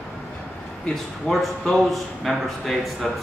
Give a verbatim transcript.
It's towards those member states that